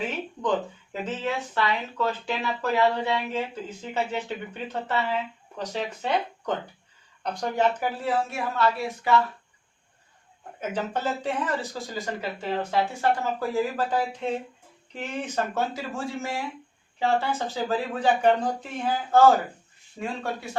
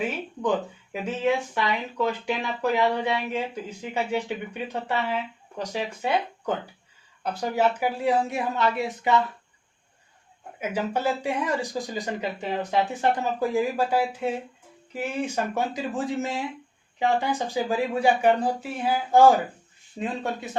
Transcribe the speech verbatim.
Both. यदि ये sign कोस्टेन आपको याद हो जाएंगे तो इसी का जस्ट विपरीत होता है कोसेक से कोट। अब सब याद कर लिए होंगे। हम आगे इसका एग्जांपल लेते हैं और इसको सॉल्यूशन करते हैं। और साथ ही साथ हम आपको ये भी बताए थे कि समकोण त्रिभुज में क्या होता है, सबसे बड़ी भुजा कर्ण होती है और न्यून कोण की